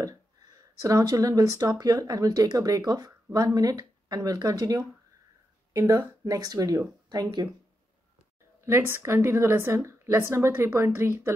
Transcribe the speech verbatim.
So now children, will stop here and we'll take a break of one minute and we'll continue in the next video. Thank you. Let's continue the lesson. Lesson number three point three. The